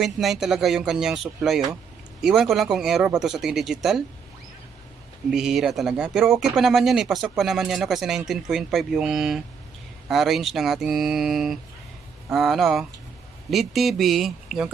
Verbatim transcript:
zero point nine talaga yung kanyang supply, oh. Iwan ko lang kung error ba to sa ating digital. Bihira talaga. Pero okay pa naman yan eh. Pasok pa naman yan, no? Kasi nineteen point five yung uh, range ng ating uh, ano, L E D T V. Yung